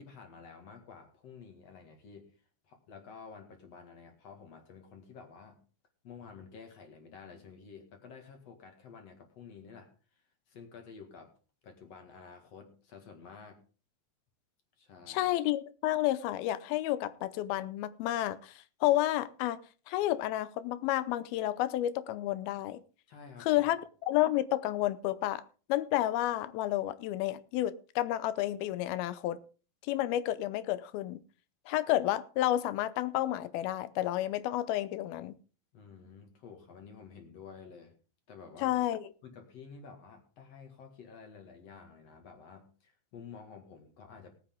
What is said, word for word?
ที่ผ่านมาแล้วมากกว่าพรุ่งนี้อะไรเงี้ยพี่เพราะแล้วก็วันปัจจุบันอะไรเงี้ยเพราะผมอาจจะเป็นคนที่แบบว่าเมื่อวานมันแก้ไขอะไรไม่ได้เลยใช่ไหมพี่แล้วก็ได้แค่โฟกัสแค่วันเนี้ยกับพรุ่งนี้นี่แหละซึ่งก็จะอยู่กับปัจจุบันอนาคตซะส่วนมากใช่ใช่ดีมากเลยค่ะอยากให้อยู่กับปัจจุบันมากๆเพราะว่าอ่ะถ้าอยู่กับอนาคตมากๆบางทีเราก็จะวิตกกังวลได้ใช่ครับคือใช่ถ้าเริ่มวิตกกังวลปุ๊บอะนั่นแปลว่าวาโลอะอยู่ในอยู่กำลังเอาตัวเองไปอยู่ในอนาคตที่มันไม่เกิดยังไม่เกิดขึ้นถ้าเกิดว่าเราสามารถตั้งเป้าหมายไปได้แต่เรายังไม่ต้องเอาตัวเองไปตรงนั้นอืมถูกครับอันนี้ผมเห็นด้วยเลยแต่แบบว่าใช่คุยกับพี่นี่แบบว่าได้ข้อคิดอะไรหลายๆอย่างเลยนะแบบว่ามุมมองของผมก็อาจจะ